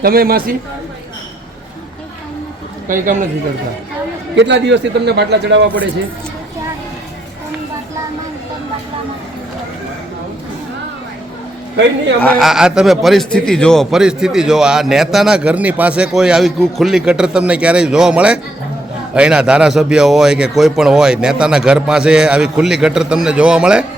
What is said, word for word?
તમે માસી કંઈ કામ નથી કરતા? કેટલા દિવસથી તમને બાટલા ચડાવવા પડે છે? આ તમે પરિસ્થિતિ જોવો, પરિસ્થિતિ જોવો. આ નેતાના ઘરની પાસે કોઈ આવી ખુલ્લી ગટર તમને ક્યારેય જોવા મળે? અહીંના ધારાસભ્ય હોય કે કોઈ પણ હોય, નેતાના ઘર પાસે આવી ખુલ્લી ગટર તમને જોવા મળે?